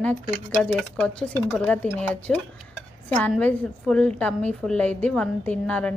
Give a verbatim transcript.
క్విక్గా చేసుకోవచ్చు, సింపుల్గా తినేయచ్చు. శాండ్విచ్ ఫుల్ టమ్మీ ఫుల్ అయ్యిద్ది వన్ తిన్నారంటే.